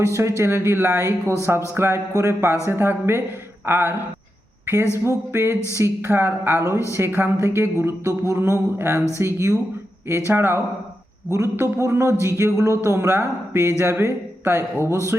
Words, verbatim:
অবশ্যই চ্যানেলটি লাইক ও সাবস্ক্রাইব করে পাশে থাকবে। আর ফেসবুক পেজ শিক্ষার আলোয়, সেখান থেকে গুরুত্বপূর্ণ এমসিকিউ এছাড়াও গুরুত্বপূর্ণ জিকেগুলো তোমরা পেয়ে যাবে, তাই অবশ্যই